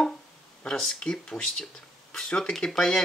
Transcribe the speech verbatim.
ростки пустит. Все-таки появится.